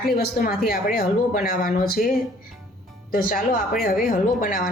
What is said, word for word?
આટલી વસ્તુમાંથી આપણે હલવો બનાવવાનો છે. તો ચાલો આપણે હવે હલવો બનાવવાનો